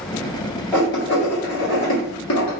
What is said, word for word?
(no speech)